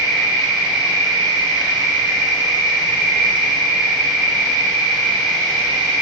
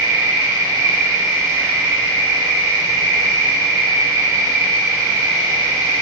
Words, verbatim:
(no speech)